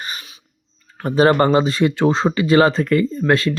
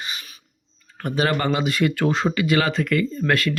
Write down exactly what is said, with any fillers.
আপনারা বাংলাদেশের চৌষট্টি জেলা থেকেই মেশিনটি